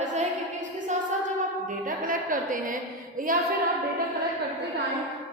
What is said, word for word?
ऐसा है क्योंकि इसके साथ साथ जब आप डेटा कलेक्ट करते हैं या फिर आप डेटा कलेक्ट करते टाइम